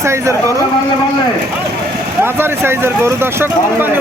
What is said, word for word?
সাইজের গরু, মাঝারি সাইজের গরু দর্শক।